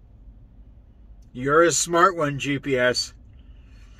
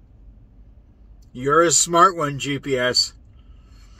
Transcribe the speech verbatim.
You're a smart one, G P S.